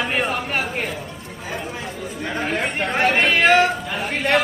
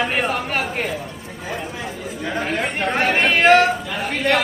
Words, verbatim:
सामने आपके